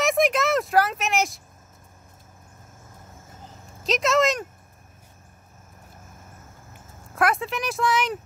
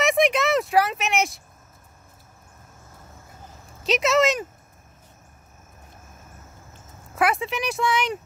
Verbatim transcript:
Wesley, go. Strong finish. Keep going. Cross the finish line.